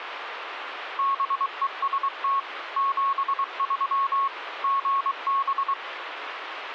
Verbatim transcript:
(no speech)